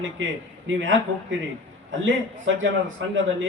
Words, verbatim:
ನೀವು ಯಾಕೆ ಹೋಗ್ತೀರಿ? ಅಲ್ಲೇ ಸಜ್ಜನರ ಸಂಘದಲ್ಲಿ